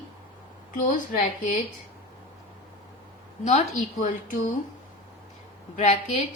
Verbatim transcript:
close bracket not equal to bracket